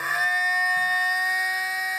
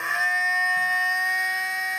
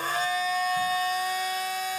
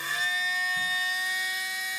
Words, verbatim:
(no speech)